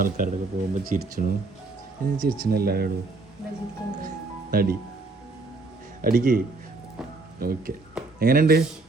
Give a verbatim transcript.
ആൾക്കാരോടൊക്കെ പോകുമ്പോൾ ചിരിച്ചണു ചിരിച്ചണു എല്ലാവരോടും അടി അടിക്ക് ഓക്കെ എങ്ങനെയുണ്ട്